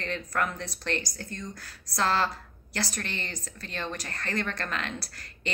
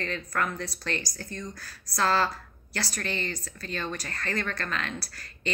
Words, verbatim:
from this place. If you saw yesterday's video, which I highly recommend, it